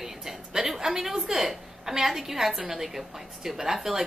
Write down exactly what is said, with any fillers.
intense. But it, I mean, it was good. I mean, I think you had some really good points too, but I feel like